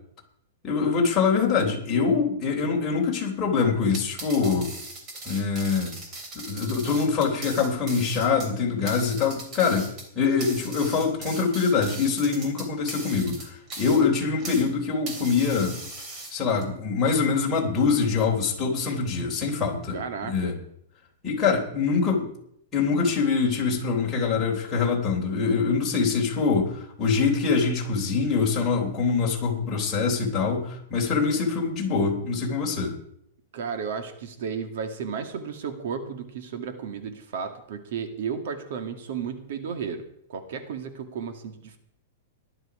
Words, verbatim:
Eu, eu vou te falar a verdade. Eu, eu, eu, eu nunca tive problema com isso. Tipo, é, todo mundo fala que acaba ficando inchado, tendo gases e tal. Cara, eu, tipo, eu falo com tranquilidade. Isso aí nunca aconteceu comigo. Eu, eu tive um período que eu comia, sei lá, mais ou menos uma dúzia de ovos todo santo dia, sem falta. Caraca. É. E, cara, nunca, eu nunca tive, tive esse problema que a galera fica relatando. Eu, eu- eu não sei se é, tipo, o jeito que a gente cozinha ou se é no- como o nosso corpo processa e tal, mas pra mim sempre foi de boa. Não sei com você. Cara, eu acho que isso daí vai ser mais sobre o seu corpo do que sobre a comida de fato, porque eu particularmente sou muito peidorreiro. Qualquer coisa que eu como assim de